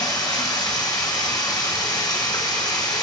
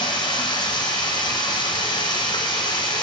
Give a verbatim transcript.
(no speech)